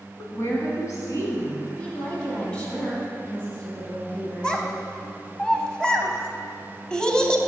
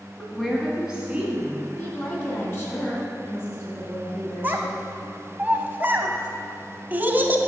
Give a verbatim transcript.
Where have you seen him? You'd like it, I'm sure, insisted the little paper bird.